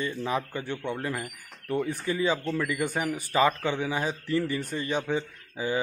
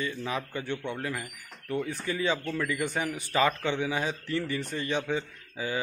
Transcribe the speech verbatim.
नाक का जो प्रॉब्लम है, तो इसके लिए आपको मेडिकेशन स्टार्ट कर देना है तीन दिन से, या फिर